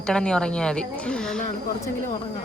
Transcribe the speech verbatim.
പെട്ടെന്ന് നീ ഉറങ്ങിയാൽ മതി. കുറച്ചെങ്കിലും ഉറങ്ങാം.